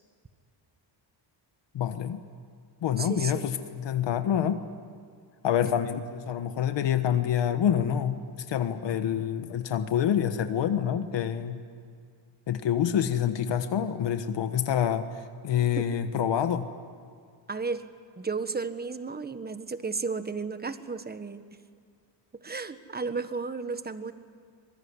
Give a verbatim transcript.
Vale. Bueno, Sí, mira, pues sí. intentarlo, ¿no? A ver, también dices, a lo mejor debería cambiar. Bueno, no. Es que a lo mo- el, el champú debería ser bueno, ¿no? Que, el que uso, si es anticaspa, hombre, supongo que estará eh, probado. A ver, yo uso el mismo y me has dicho que sigo teniendo caspa, o sea que a lo mejor no es tan bueno.